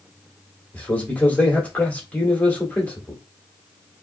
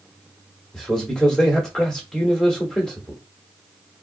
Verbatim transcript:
This was because they had grasped universal principles.